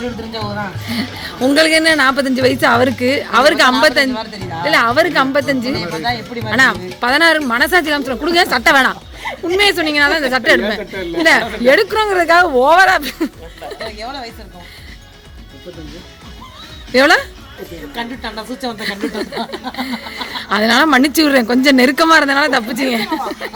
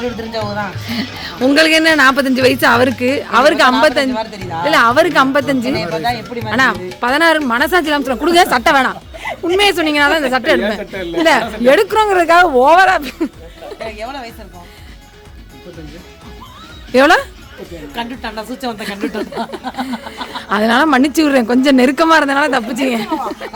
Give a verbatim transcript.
உங்களுக்கு என்ன நாற்பத்தஞ்சு வயசு, அவருக்கு அவருக்கு ஐம்பத்தஞ்சு இல்ல அவருக்கு ஐம்பத்தஞ்சு. ஆனா பதினாறு மனசாட்சி சொல்ல கொடுங்க, சட்டை வேணாம். உண்மையை சொன்னீங்கன்னா இந்த சட்டை எடுப்பேன். இல்ல எடுக்கிறோங்கிறதுக்காக ஓவரா. எவ்வளவு வயசு இருக்கும்? எவ்வளோ கண்டுட்டாண்டா சூச்சம் வந்த கண்டுட்டா. அதனால மன்னிச்சு விடுறேன், கொஞ்சம் நெருக்கமா இருந்தனால தப்புச்சிங்க.